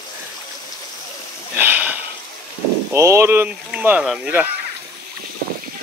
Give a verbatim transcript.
어른뿐만 아니라